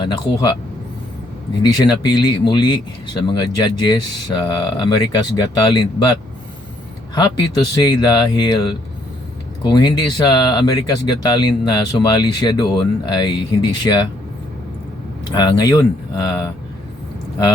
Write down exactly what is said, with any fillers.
nakuha. Hindi siya napili muli sa mga judges sa uh, America's Got Talent, but happy to say dahil kung hindi sa America's Got Talent na sumali siya doon ay hindi siya uh, ngayon uh,